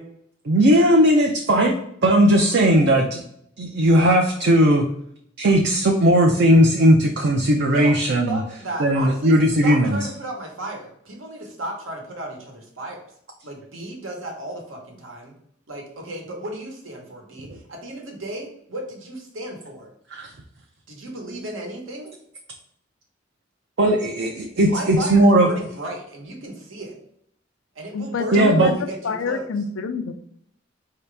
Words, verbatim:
Yeah, I mean, it's fine, but I'm just saying that you have to take some more things into consideration than your disagreements. Stop trying to put out my fire. People need to stop trying to put out each other's fires. Like, B does that all the fucking time. Like, okay, but what do you stand for, B? At the end of the day, what did you stand for? Did you believe in anything? Well, it, it, it's it's more of burning bright, and you can see it, and it will burn. Yeah, but the fire consumes